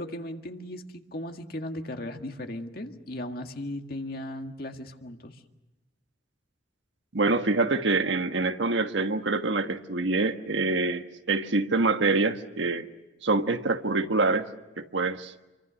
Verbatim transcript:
Lo que no entendí es que cómo así que eran de carreras diferentes y aún así tenían clases juntos. Bueno, fíjate que en, en esta universidad en concreto en la que estudié, eh, existen materias que son extracurriculares que puedes